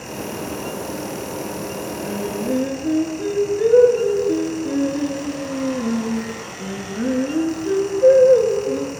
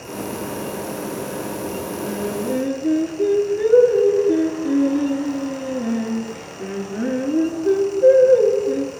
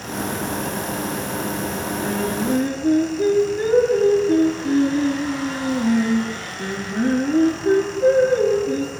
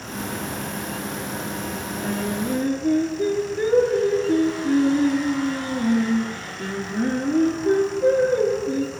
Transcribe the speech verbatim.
(no speech)